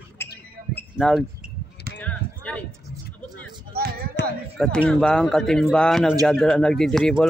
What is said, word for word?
Nag Katimbang, katimbang, nagdadra, nagdi-dribble